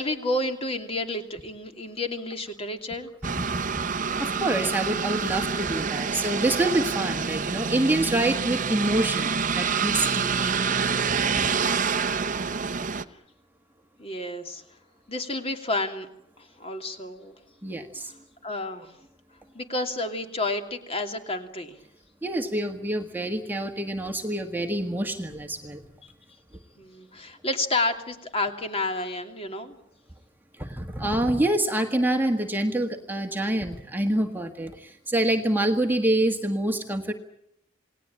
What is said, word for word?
we go into Indian lit- Eng- Indian English literature? Of course, I would I would love to do that. So this will be fun. Like, you know, Indians write with emotion that hits deep. Yes, this will be fun also. Yes. Uh, because uh, we chaotic as a country. Yes, we are we are very chaotic and also we are very emotional as well. Mm. Let's start with R K Narayan, you know. Uh, yes, Arkanara and the Gentle uh, Giant. I know about it. So I like the Malgudi days the most comfortable.